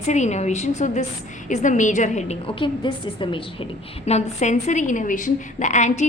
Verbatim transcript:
sensory innovation. So this is the major heading. Okay, this is the major heading. Now the sensory innovation, the anti